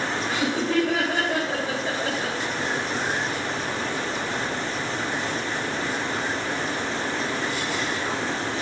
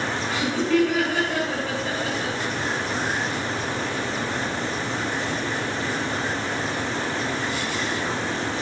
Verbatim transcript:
(no speech)